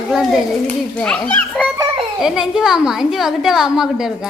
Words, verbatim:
குழந்தை சிரிப்பேன் என்ன இஞ்சி வாமா இஞ்சி வாக்கிட்ட அம்மா கிட்ட இருக்கா